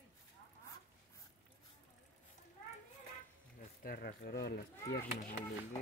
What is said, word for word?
Las garras, las piernas,